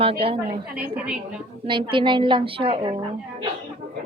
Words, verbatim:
Mag ano, ninety-nine lang siya, oh.